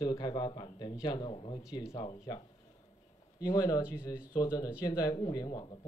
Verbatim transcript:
这个开发版，等一下呢我们会介绍一下。因为呢，其实说真的，现在物联网的